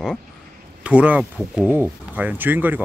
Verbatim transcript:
돌아보고 과연 주행거리가